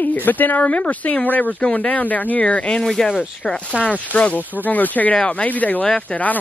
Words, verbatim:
here. But then I remember seeing whatever's going down down here, and we got a sign of struggle, so we're gonna go check it out. Maybe they left it, I don't